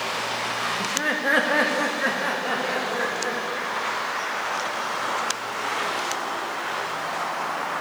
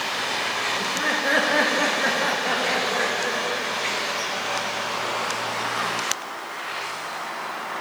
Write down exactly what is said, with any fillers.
(no speech)